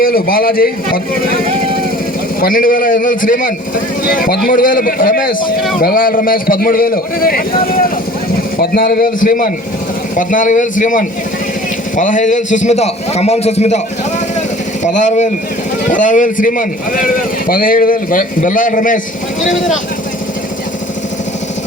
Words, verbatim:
బాలాజీ పన్నెండు వేల ఐదు వందలు శ్రీమన్ పదమూడు వేలు రమేష్ బెల్లాల రమేష్ పదమూడు వేలు పద్నాలుగు వేలు శ్రీమన్ పద్నాలుగు వేలు శ్రీమన్ పదహైదు వేలు సుస్మిత ఖమ్మం సుస్మిత పదహారు వేలు పదహారు వేలు శ్రీమన్ పదిహేడు వేలు బెల్లాల రమేష్